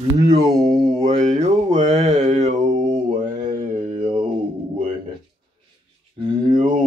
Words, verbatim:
Yo way, yo way, yo way, yo way, yo.